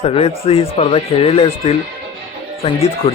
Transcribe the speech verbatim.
सगळेच ही स्पर्धा खेळलेले असतील. संगीत खुर्ची